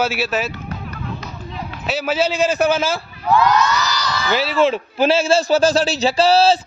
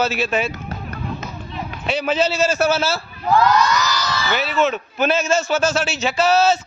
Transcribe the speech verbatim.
घेत आहेत. ए मजा आली का रे सर्वांना? Very good. पुन्हा एकदा स्वतःसाठी झकास